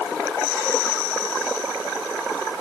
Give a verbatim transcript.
(no speech)